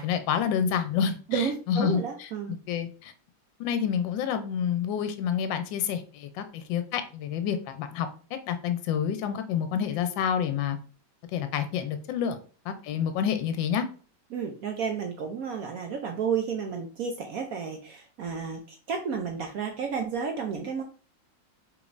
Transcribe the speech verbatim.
Cái này quá là đơn giản luôn. Đúng, Ờ, đúng rồi đó, ờ. ô kê. Hôm nay thì mình cũng rất là, ừm, vui khi mà nghe bạn chia sẻ về các cái khía cạnh về cái việc là bạn học cách đặt ranh giới trong các cái mối quan hệ ra sao để mà có thể là cải thiện được chất lượng các cái mối quan hệ như thế nhá. Ừm, ô kê, mình cũng, ơ, gọi là, rất là vui khi mà mình chia sẻ về, à, cái cách mà mình đặt ra cái ranh giới trong những cái mối